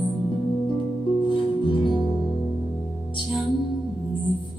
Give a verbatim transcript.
将你